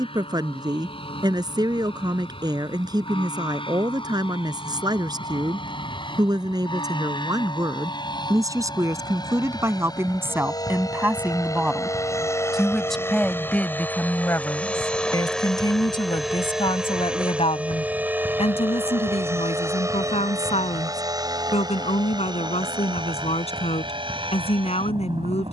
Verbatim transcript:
profundity in a serio-comic air and keeping his eye all the time on Missus Sliderskew, who wasn't able to hear one word, Mister Squeers concluded by helping himself and passing the bottle, to which Peg did become reverence. Squeers continued to look disconsolately about him, and to listen to these noises in profound silence, broken only by the rustling of his large coat, as he now and then moved